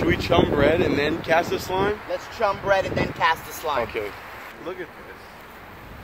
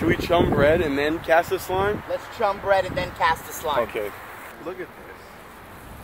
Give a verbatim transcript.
Do we chum bread and then cast the slime? Let's chum bread and then cast the slime. Okay. Look at this.